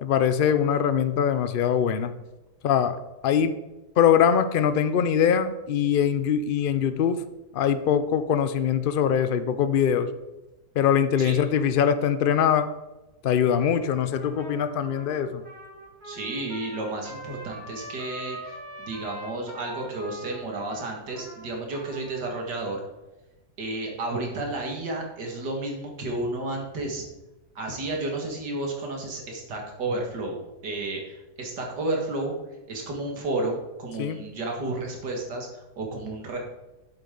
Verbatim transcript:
Me parece una herramienta demasiado buena. O sea, hay programas que no tengo ni idea y en, Yu- y en YouTube hay poco conocimiento sobre eso, hay pocos videos. Pero la inteligencia Sí, artificial está entrenada, te ayuda mucho. No sé tú qué opinas también de eso. sí, y lo más importante es que, digamos, algo que vos te demorabas antes, digamos yo que soy desarrollador, eh, ahorita la I A es lo mismo que uno antes hacía. Yo no sé si vos conoces Stack Overflow. Eh, Stack Overflow es como un foro, como un ¿Sí? Yahoo Respuestas o como un